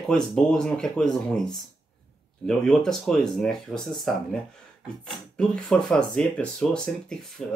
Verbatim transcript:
coisas boas e não quer coisas ruins. Entendeu? E outras coisas, né? Que vocês sabem, né? E tudo que for fazer, pessoa sempre tem que